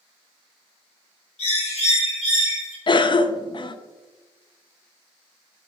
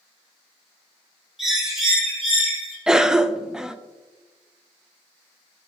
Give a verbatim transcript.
(no speech)